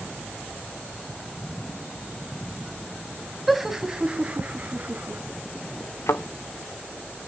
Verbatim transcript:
(no speech)